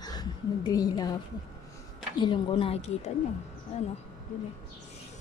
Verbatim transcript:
Nagdila po. Ilong ko nakikita nyo. Ano? Yun eh.